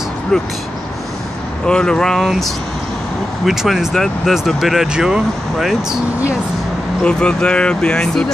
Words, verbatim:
Look, all around. Which one is that? That's the Bellagio, right? Yes. Over there, behind the